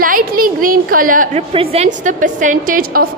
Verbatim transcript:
Lightly green color represents the percentage of